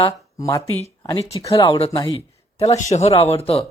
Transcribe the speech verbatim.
माती आणि चिखल आवडत नाही, त्याला शहर आवडतं.